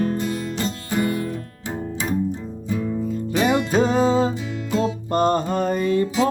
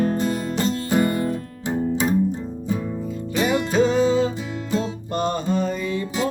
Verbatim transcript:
แล้วเธอก็ไปพบ